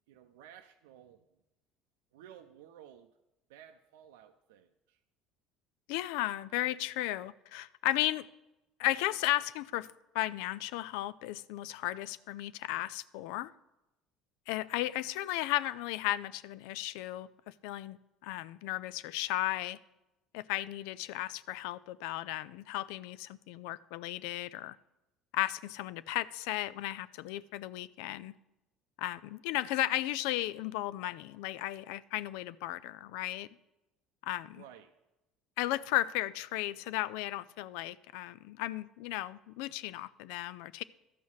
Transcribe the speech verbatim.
you know, rational, real world bad fallout things. Yeah, very true. I mean, I guess asking for financial help is the most hardest for me to ask for. Uh, I, I certainly haven't really had much of an issue of feeling um, nervous or shy if I needed to ask for help about um, helping me with something work related or asking someone to pet sit when I have to leave for the weekend. Um, you know, because I, I usually involve money. Like I, I find a way to barter, right? Um, Right. I look for a fair trade so that way I don't feel like um, I'm, you know, mooching off of them or taking.